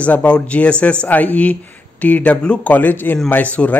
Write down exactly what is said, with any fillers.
is about G S S I E T W College in Mysore, right?